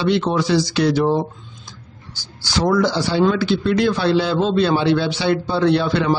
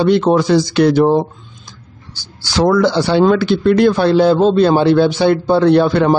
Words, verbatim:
सभी कोर्सेज के जो सोल्ड असाइनमेंट की पीडीएफ फाइल है वो भी हमारी वेबसाइट पर या फिर हमारे